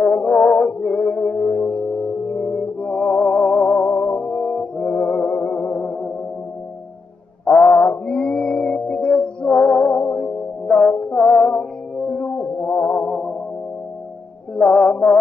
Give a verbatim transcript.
La